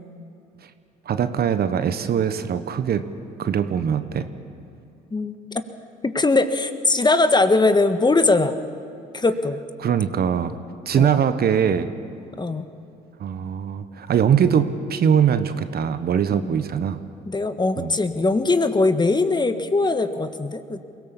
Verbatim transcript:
바닷가에다가 에스오에스라고 크게 그려보면 어때? 음. 근데 지나가지 않으면은 모르잖아. 그것도. 그러니까 지나가게 어. 어, 아 연기도 피우면 좋겠다. 멀리서 보이잖아. 내가, 어, 어. 그치. 연기는 거의 매일매일 피워야 될 것 같은데?